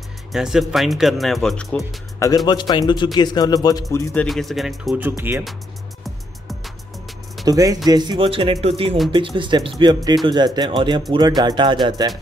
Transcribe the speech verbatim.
यहाँ से फाइंड करना है वॉच को। अगर वॉच फाइंड हो चुकी है इसका मतलब वॉच पूरी तरीके से कनेक्ट हो चुकी है। तो गाइस जैसी वॉच कनेक्ट होती है होम पेज पे स्टेप्स भी अपडेट हो जाते हैं और यहाँ पूरा डाटा आ जाता है।